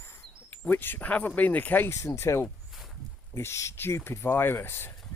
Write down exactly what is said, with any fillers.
which haven't been the case until this stupid virus